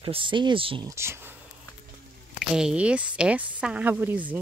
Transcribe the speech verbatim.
Pra vocês, gente, é esse, essa árvorezinha